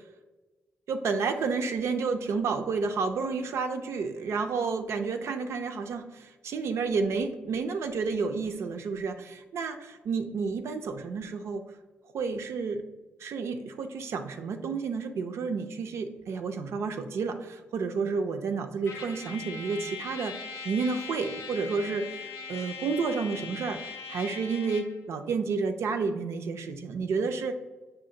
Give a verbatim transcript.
就本来可能时间就挺宝贵的，好不容易刷个剧，然后感觉看着看着好像心里面儿也没没那么觉得有意思了，是不是？那你你一般走神的时候会是是一会去想什么东西呢？是比如说是你去是，哎呀，我想刷会儿手机了，或者说是我在脑子里突然想起了一个其他的明天的会，或者说是呃工作上的什么事儿，还是因为老惦记着家里面的一些事情？你觉得是